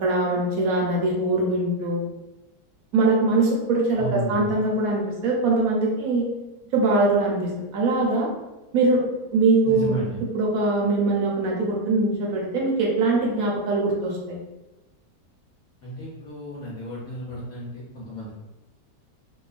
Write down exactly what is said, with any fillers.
అక్కడ మంచిగా నది హోరు వింటూ, మనకు మనసుకు కూడా చాలా అవునండి. ప్రశాంతంగా కూడా అనిపిస్తది. కొంతమందికి కొంచెం బాధ కూడా అనిపిస్తది. అలాగా మీరు మీకు నిజమే అండి. ఇప్పుడొక మిమ్మల్ని ఒక నది ఒడ్డున నిల్చోబెడితే మీకెట్లాంటి జ్ఞాపకాలు గుర్తొస్తాయి? అంటే ఇప్పుడు నది ఒడ్డున నిలబడతా అంటే కొంతమంది